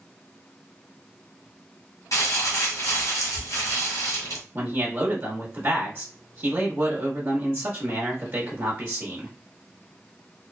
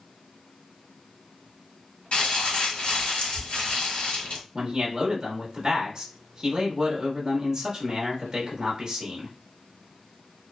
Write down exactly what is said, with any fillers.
When he had loaded them with the bags, he laid wood over them in such a manner that they could not be seen.